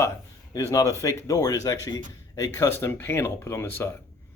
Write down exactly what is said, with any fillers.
It is not a fake door, it is actually a custom panel put on the side.